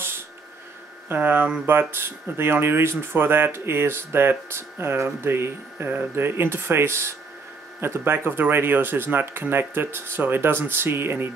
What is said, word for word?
um, but the only reason for that is that uh, the uh, the interface at the back of the radios is not connected, so it doesn't see any